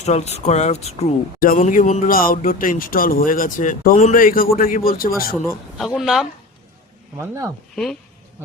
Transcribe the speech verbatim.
Install করার screw. যেমন কি বন্ধুরা আউটডোরটা ইনস্টল হয়ে গেছে। তো বন্ধুরা এই কাকুটা কি বলছে বা শোনো। কাকুর নাম? আমার নাম হুম